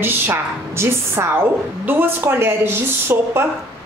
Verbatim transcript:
de chá de sal, duas colheres de sopa